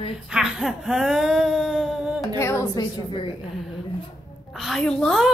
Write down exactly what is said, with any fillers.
Pails made you very animated. I love